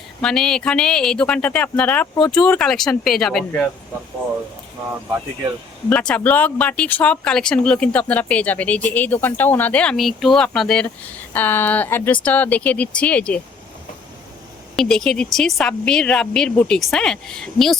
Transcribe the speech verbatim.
মানে এখানে এই দোকানটাতে আপনারা প্রচুর কালেকশন পেয়ে যাবেন। আচ্ছা, ব্লক বাটিক সব কালেকশনগুলো কিন্তু আপনারা পেয়ে যাবেন। এই যে এই দোকানটাও ওনাদের, আমি একটু আপনাদের অ্যাড্রেসটা দেখিয়ে দিচ্ছি। এই যে দেখিয়ে দিচ্ছি, সাব্বির রাব্বির বুটিক্স। হ্যাঁ, নিউ